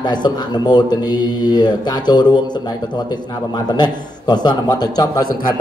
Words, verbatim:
đại sâm ảnh mô từ ni ca châu ruộng sâm đại bờ thọ tết naประมาณนั้นก็สอนหมดแต่จอบโดยสังขาร